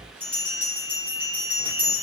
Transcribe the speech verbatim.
(no speech)